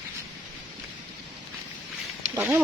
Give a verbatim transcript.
Baka